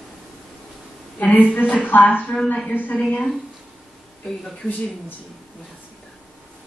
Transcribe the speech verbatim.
And is this a classroom that you're sitting in? 여기가 교실인지 물었습니다.